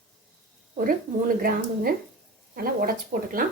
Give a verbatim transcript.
ஒரு மூணு கிராமுங்க, நல்லா உடச்சி போட்டுக்கலாம்.